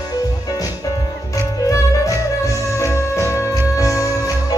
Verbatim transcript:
(no speech)